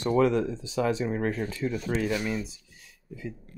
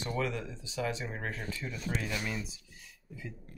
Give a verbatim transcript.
So what are the, if the size is going to be ratio two to three, that means if you